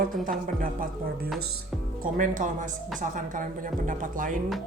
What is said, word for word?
tentang pendapat Morbius. Komen kalau mas, misalkan kalian punya pendapat lain